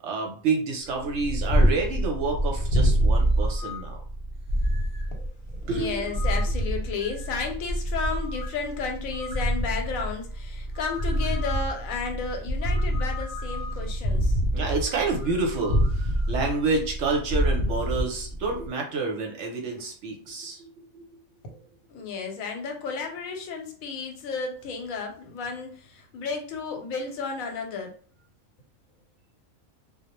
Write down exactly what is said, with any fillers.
Uh, big discoveries are rarely the work of just one person now. Yes, absolutely. Scientists from different countries and backgrounds come together and uh, united by the same questions. Yeah, it's kind of beautiful. Language, culture, and borders don't matter when evidence speaks. Yes, and the collaboration speeds uh, thing up. One breakthrough builds on another.